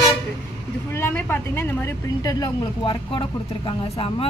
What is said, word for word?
இது ஃபுல்லாமே பார்த்தீங்கன்னா இந்த மாதிரி பிரிண்டடில் உங்களுக்கு ஒர்க்கோட கொடுத்துருக்காங்க. செம்ம